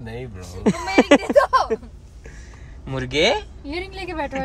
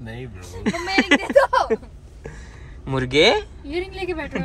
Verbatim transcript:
नहीं ब्रो। तुम इयरिंग दे दो। मुर्गे इयरिंग लेके बैठो।